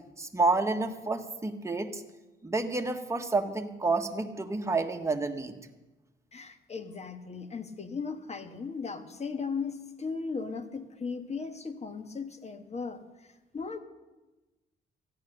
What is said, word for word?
small enough for secrets, big enough for something cosmic to be hiding underneath. Exactly. And speaking of hiding, the upside down is still one of the creepiest concepts ever. Not